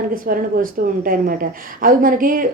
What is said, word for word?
మనకి స్మరణకు వస్తూ ఉంటాయి అన్నమాట. అవి మనకి